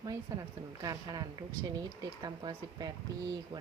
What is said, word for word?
ไม่สนับสนุนการพนันทุกชนิดเด็กต่ำกว่าสิบแปดปีควร